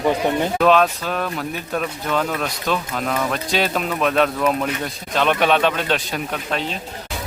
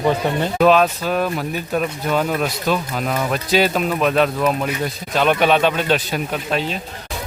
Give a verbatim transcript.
તમને તો આ મંદિર તરફ જવાનો રસ્તો અને વચ્ચે તમને બજાર જોવા મળી જશે. ચાલો પહેલાં તો આપણે દર્શન કરતા આવીએ.